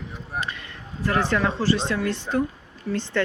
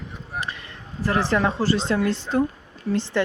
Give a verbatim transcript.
Зараз я знаходжуся в місту, в містечку.